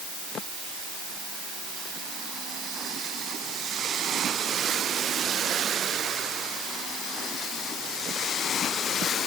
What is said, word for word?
(no speech)